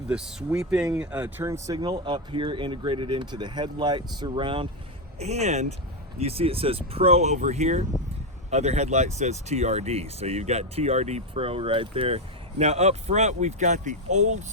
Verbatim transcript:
The sweeping uh, turn signal up here integrated into the headlight surround, and you see it says Pro over here. Other headlight says T R D, so you've got T R D Pro right there. Now up front we've got the old